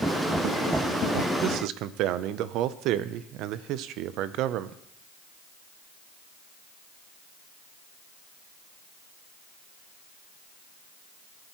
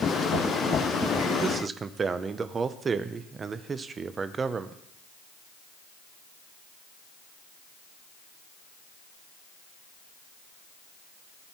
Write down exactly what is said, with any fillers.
This is confounding the whole theory and the history of our government.